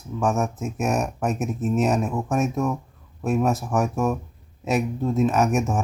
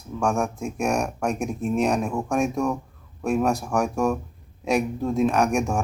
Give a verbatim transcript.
বাজার থেকে পাইকারি কিনে আনে, ওখানে তো ওই মাছ হয়তো এক দুদিন আগে ধরা